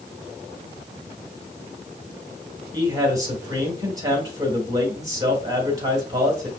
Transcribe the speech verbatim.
He had a supreme contempt for the blatant self-advertised politi-